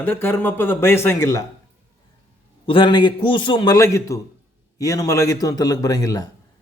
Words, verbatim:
ಅಂದರೆ ಕರ್ಮಪದ ಬಯಸಂಗಿಲ್ಲ. ಉದಾಹರಣೆಗೆ ಕೂಸು ಮಲಗಿತು, ಏನು ಮಲಗಿತು ಅಂತಲ್ಲಕ್ಕೆ ಬರೋಂಗಿಲ್ಲ.